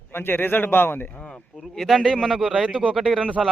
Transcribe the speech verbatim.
మంచి రిజల్ట్ బాగుంది. ఇదండి మనకు రైతుకు ఒకటి రెండు సార్లు